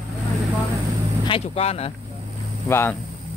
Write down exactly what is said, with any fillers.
Hai chục con hả? Vâng.